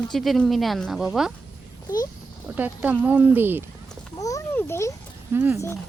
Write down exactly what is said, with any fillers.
মসজিদের মিনার না বাবা, ওটা একটা মন্দির। মন্দির? হুম।